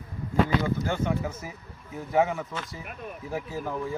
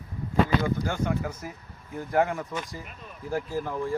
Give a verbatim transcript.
ನೀವು ಇವತ್ತು ದೇವಸ್ಥಾನ ಕರೆಸಿ ಈ ಜಾಗನ ತೋರಿಸಿ ಇದಕ್ಕೆ ನಾವು